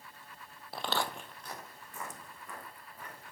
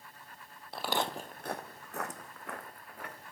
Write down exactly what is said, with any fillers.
(no speech)